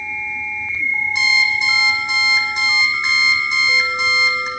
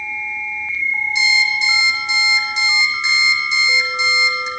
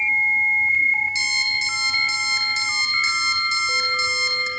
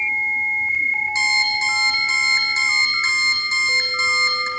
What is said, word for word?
(no speech)